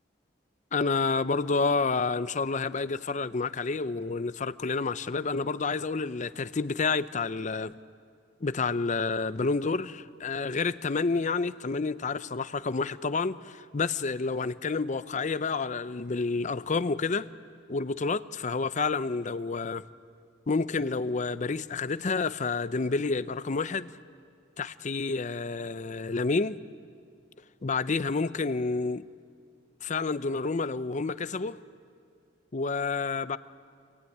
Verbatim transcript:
انا برضو اه ان شاء الله هبقى اجي اتفرج معاك عليه ونتفرج كلنا مع الشباب. انا برضو عايز اقول الترتيب بتاعي بتاع ال بتاع البالون دور، آه، غير التمني. يعني التمني انت عارف صلاح رقم واحد طبعا، بس لو هنتكلم بواقعية بقى على ال- بالارقام وكده والبطولات، فهو فعلا لو ممكن لو باريس اخدتها فديمبلي يبقى رقم واحد، تحتيه آه، لامين، بعديها ممكن فعلا دوناروما لو هم كسبوا، وبعد